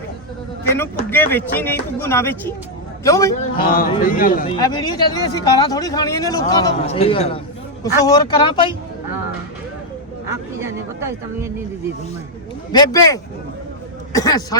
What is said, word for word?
ਤੈਨੂੰ ਪੁੱਗੇ ਵੇਚੀ ਨਹੀਂ ਪੁੱਗੂ ਨਾ ਵੇਚੀ ਕਿਉਂ ਬਈ? ਹਾਂ ਸਹੀ ਗੱਲ ਹੈ। ਆ ਵੀਡੀਓ ਚੱਲ ਰਹੀ ਅਸੀਂ ਗਾਲਾਂ ਥੋੜੀ ਖਾਣੀਆਂ ਨੇ ਲੋਕਾਂ ਤੋਂ। ਸਹੀ ਗੱਲ ਆ। ਕੁਛ ਹੋਰ ਕਰਾਂ ਭਾਈ? ਹਾਂ ਆਖੀ ਜਾਨੇ ਪਤਾ ਇਸ ਤਾਂ ਮੈਂ ਇੰਨੀ ਦੀ ਦੇ ਦੂੰ ਮੈਂ ਬੇਬੇ